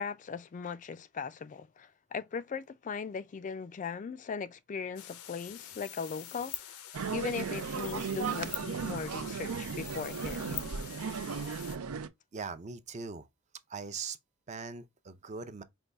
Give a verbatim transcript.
Perhaps as much as possible. I prefer to find the hidden gems and experience a place like a local, even if it means doing a bit more research beforehand. Yeah, me too. I spent a good am-